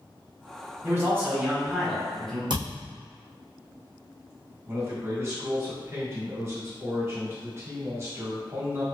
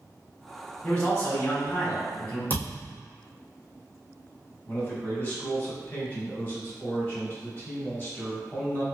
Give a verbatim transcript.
He was also a young pilot. One of the greatest schools of painting owes its origin to the tea master Honnan